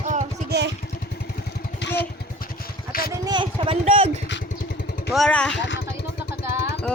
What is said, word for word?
Oh, sige. Sige. Ato din eh, sa bandog. Bora.